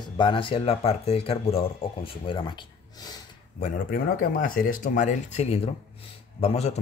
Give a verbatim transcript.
van hacia la parte del carburador o consumo de la máquina. Bueno, lo primero que vamos a hacer es tomar el cilindro. Vamos a tomar